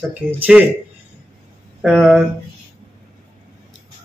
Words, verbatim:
શકે છે।